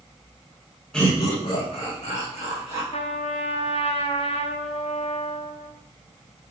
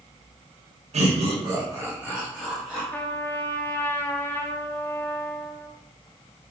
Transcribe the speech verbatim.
(no speech)